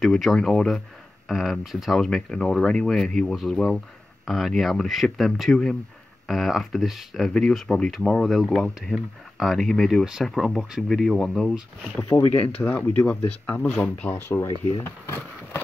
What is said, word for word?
do a joint order, um, since I was making an order anyway, and he was as well. And yeah, I'm going to ship them to him uh, after this uh, video, so probably tomorrow they'll go out to him, and he may do a separate unboxing video on those. But before we get into that, we do have this Amazon parcel right here.